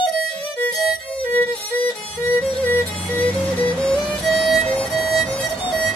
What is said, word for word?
(no speech)